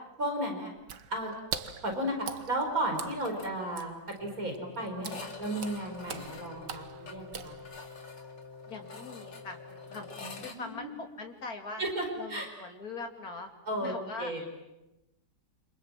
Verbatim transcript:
พวกนั้นเนี่ยเอาขอโทษนะคะแล้วก่อนที่เราจะปฏิเสธเขาไปเนี่ยเรามีงานใหม่มาลองรับหรือยังคะยังไม่มีค่ะแบบมีความมั่นอกมั่นใจว่าเรามีตัวเลือกเนาะโอแต่ว่าเค